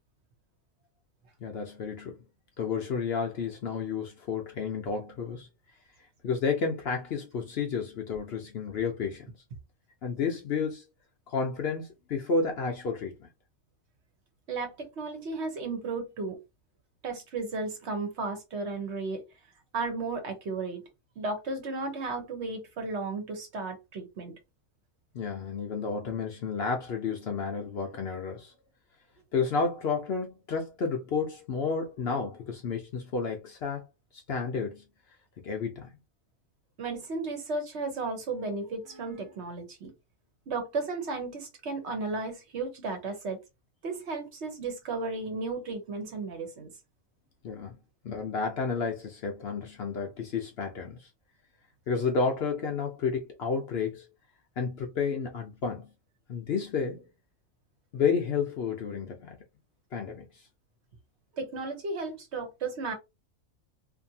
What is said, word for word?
Yeah, that's very true. The virtual reality is now used for training doctors because they can practice procedures without risking real patients. And this builds confidence before the actual treatment. Lab technology has improved too. Test results come faster and re- are more accurate. Doctors do not have to wait for long to start treatment. Yeah, and even the automation labs reduce the manual work and errors. Because now doctor trust the reports more now because the machines follow exact standards like every time. Medicine research has also benefits from technology. Doctors and scientists can analyze huge data sets. This helps us discover new treatments and medicines. Yeah, the data analysis help understand the disease patterns because the doctor can now predict outbreaks and prepare in advance. And this way, very helpful during the pand- pandemics. Technology helps doctors manage